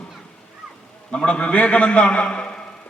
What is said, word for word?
നമ്മുടെ വിവേകം എന്താണ്?